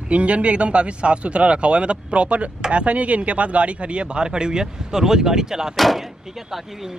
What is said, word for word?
engine भी एकदम काफ़ी साफ़ सुथरा रखा हुआ है, मतलब प्रॉपर ऐसा नहीं है कि इनके पास गाड़ी खड़ी है बाहर खड़ी हुई है तो रोज़ गाड़ी चलाते ही है, ठीक है, ताकि